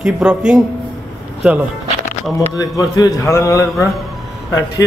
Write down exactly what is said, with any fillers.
keep rocking चलो मत देख पारे झाड़ा नाल पूरा आठी